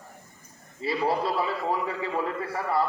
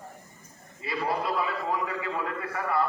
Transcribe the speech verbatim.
ये बहुत लोग हमें फोन करके बोले थे सर आप